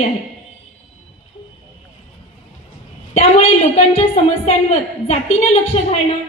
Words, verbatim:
त्यामुळे लोकांच्या समस्यांवर जातीने लक्ष घालणं